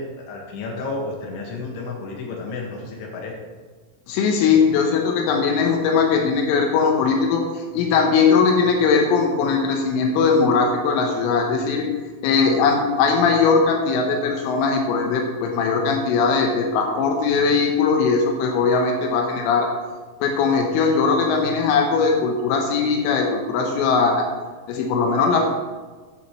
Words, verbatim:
al fin y al cabo, pues termina siendo un tema político también, no sé si te parece. Sí, sí, yo siento que también es un tema que tiene que ver con los políticos y también creo que tiene que ver con, con el crecimiento demográfico de la ciudad, es decir, eh, hay mayor cantidad de personas y por ende pues mayor cantidad de, de transporte y de vehículos y eso pues obviamente va a generar pues congestión. Yo creo que también es algo de cultura cívica, de cultura ciudadana, es decir, por lo menos la